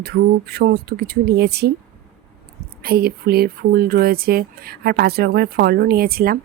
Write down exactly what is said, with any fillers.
ধূপ সমস্ত কিছু নিয়েছি। এই যে ফুলের ফুল রয়েছে আর পাঁচ রকমের ফলও নিয়েছিলাম।